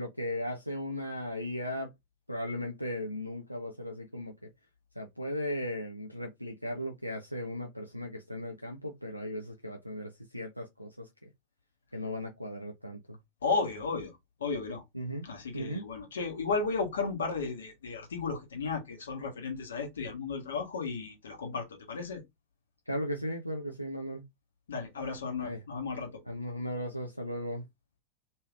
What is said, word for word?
lo que hace una I A probablemente nunca va a ser así como que, o sea, puede replicar lo que hace una persona que está en el campo, pero hay veces que va a tener así ciertas cosas que, que no van a cuadrar tanto. Obvio, obvio, obvio que no. Uh-huh. Así que, uh-huh. bueno, che, igual voy a buscar un par de, de, de artículos que tenía que son referentes a esto y al mundo del trabajo y te los comparto, ¿te parece? Claro que sí, claro que sí, Manuel. Dale, abrazo, Arnold. Nos vemos al rato. Un abrazo, hasta luego.